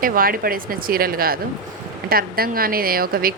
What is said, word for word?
అంటే వాడి పడేసిన చీరలు కాదు, అంటే అర్థం కానీ ఒక వ్యక్తి